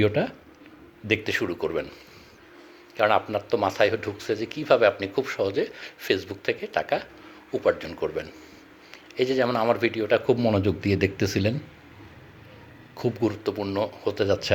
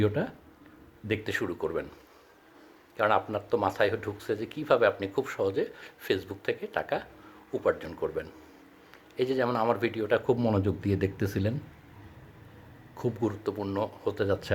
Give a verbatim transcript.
ভিডিওটা দেখতে শুরু করবেন, কারণ আপনার তো মাথায় ঢুকছে যে কীভাবে আপনি খুব সহজে ফেসবুক থেকে টাকা উপার্জন করবেন। এই যে যেমন আমার ভিডিওটা খুব মনোযোগ দিয়ে দেখতেছিলেন, খুব গুরুত্বপূর্ণ হতে যাচ্ছে